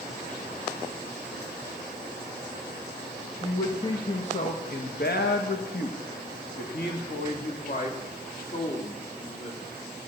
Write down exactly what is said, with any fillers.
He would think himself in bad repute if he employed his wife solely